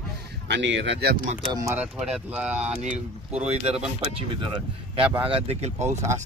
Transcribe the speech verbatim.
आणि राज्यात मात्र मराठवाड्यातला आणि पूर्व विदर्भ आणि पश्चिम विदर्भ या भागात देखील पाऊस